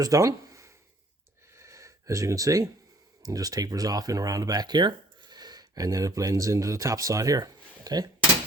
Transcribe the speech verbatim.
It's done, as you can see. It just tapers off in around the back here, and then it blends into the top side here. Okay.